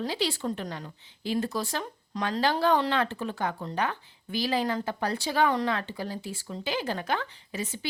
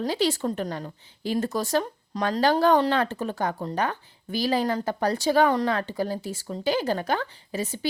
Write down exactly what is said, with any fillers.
అటుకుల్ని తీసుకుంటున్నాను. ఇందుకోసం మందంగా ఉన్న అటుకులు కాకుండా వీలైనంత పల్చగా ఉన్న అటుకుల్ని తీసుకుంటే గనక రెసిపీ